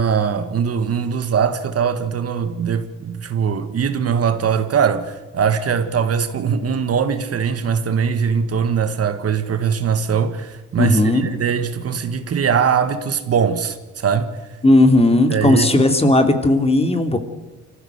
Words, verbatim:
Ah, um, do- um dos lados que eu tava tentando, de- tipo, ir do meu relatório, cara, acho que é talvez com um nome diferente, mas também gira em torno dessa coisa de procrastinação, mas seria a Uhum. ideia de tu conseguir criar hábitos bons, sabe? Uhum. Como se Daí, tivesse um hábito ruim e um bom.